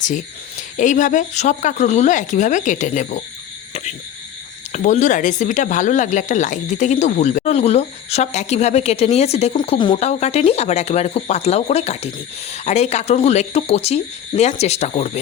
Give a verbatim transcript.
যাচ্ছে। এইভাবে সব কাঁকরোলগুলো একইভাবে কেটে নেব। বন্ধুরা, রেসিপিটা ভালো লাগলে একটা লাইক দিতে কিন্তু ভুলবে। কাঁকরোলগুলো সব একইভাবে কেটে নিয়েছি। দেখুন, খুব মোটাও কাটেনি, আবার একেবারে খুব পাতলাও করে কাটিনি। আর এই কাঁকরোলগুলো একটু কচি নেওয়ার চেষ্টা করবে।